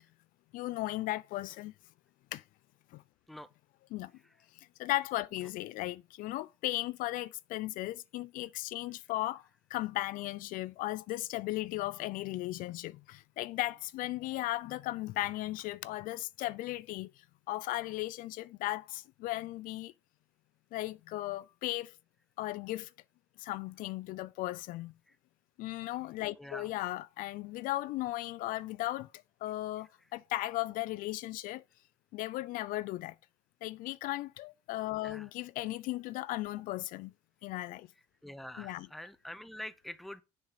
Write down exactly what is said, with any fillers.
You knowing that person? No. No. So that's what we say. Like, you know, paying for the expenses in exchange for companionship or the stability of any relationship. Like, that's when we have the companionship or the stability of our relationship. That's when we like uh, pay f- or gift something to the person. Mm, no, like uh, Yeah. yeah, and without knowing or without uh, a tag of the relationship, they would never do that. Like we can't uh, Yeah. give anything to the unknown person in our life. Yeah. Yeah. I I mean, like, it would